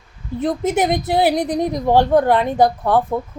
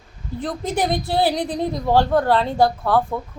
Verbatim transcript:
UP ਦੇ ਵਿੱਚ ਇੰਨੀ ਦਿਨੀ ਰਿਵਾਲਵਰ ਰਾਣੀ ਦਾ ਖੌਫ